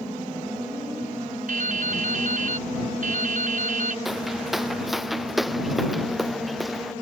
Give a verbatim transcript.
(no speech)